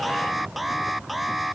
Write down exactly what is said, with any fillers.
(no speech)